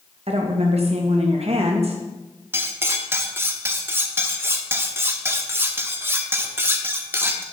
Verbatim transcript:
I don't remember seeing one in your hand.